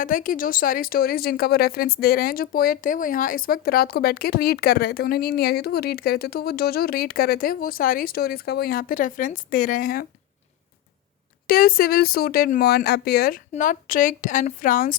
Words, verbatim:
था कि जो सारी स्टोरीज जिनका वो रेफरेंस दे रहे हैं, जो पोएट थे वो यहाँ इस वक्त रात को बैठ के रीड कर रहे थे, उन्हें नींद नहीं आई थी तो वो रीड कर रहे थे, तो वो जो जो रीड कर रहे थे वो सारी स्टोरीज का वो यहाँ पे रेफरेंस दे रहे हैं. Till civil suited Mon appear, not tricked and frowns